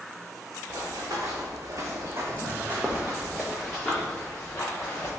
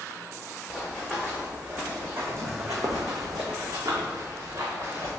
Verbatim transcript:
(no speech)